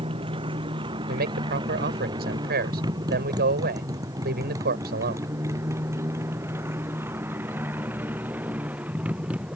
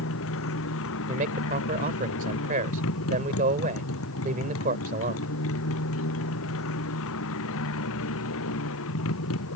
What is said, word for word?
We make the proper offerings and prayers, then we go away, leaving the corpse alone.